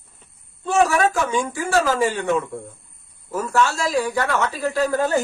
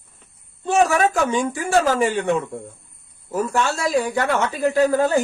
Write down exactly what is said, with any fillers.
ನೋಡಿದ್ರೆ ಕಮ್ಮಿ ತಿಂದ ನಾನು ಎಲ್ಲಿಂದ ಹುಡ್ಕೋದು. ಒಂದ್ ಕಾಲದಲ್ಲಿ ಜನ ಹೊಟ್ಟೆಗೆ ಟೈಮ್ ಇರಲ್ಲ.